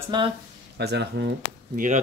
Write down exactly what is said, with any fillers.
עצמה, אז אנחנו נראה